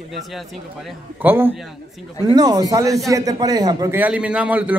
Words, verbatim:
Decía cinco parejas. ¿Cómo? Cinco parejas. No, salen siete parejas porque ya eliminamos